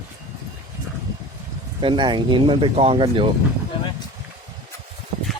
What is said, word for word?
เป็นแอ่งหินมันไปกองกันอยู่ใช่ไหม